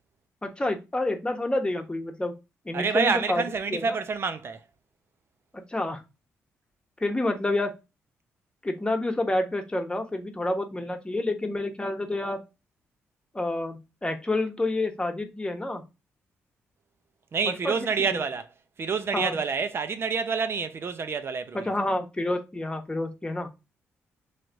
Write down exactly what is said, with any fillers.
अच्छा, इतना इतना थोड़ा ना देगा कोई, मतलब अरे भाई इनिशियली तो आमिर खान काफी सेवेंटी फाइव देगा। परसेंट मांगता है। अच्छा, फिर भी मतलब यार, कितना भी उसका बैड फेस चल रहा हो फिर भी थोड़ा बहुत मिलना चाहिए, लेकिन मेरे ख्याल से तो यार एक्चुअल तो ये साजिद की है ना। नहीं, पचपन फिरोज कितनी नडियाद थी? वाला। फिरोज नडियाद हाँ। वाला है, साजिद नडियाद वाला नहीं है, फिरोज नडियाद वाला है अच्छा, हाँ प्रोड्यूसर। हाँ, फिरोज की, हाँ फिरोज की है ना।